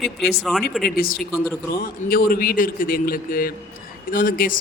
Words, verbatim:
Place Ranipet district வந்திருக்கிறோம். இங்கே ஒரு வீடு இருக்குது எங்களுக்கு. இது வந்து கெஸ்ட்